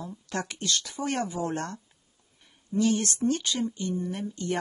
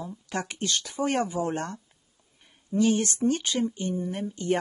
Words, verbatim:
tak iż Twoja wola nie jest niczym innym jak